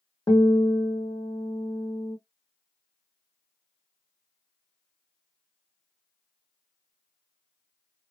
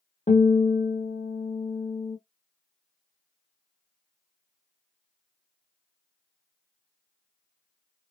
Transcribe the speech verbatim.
(no speech)